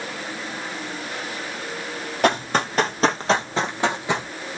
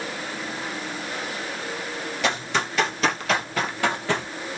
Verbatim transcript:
(no speech)